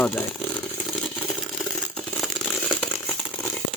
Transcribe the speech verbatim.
যায়।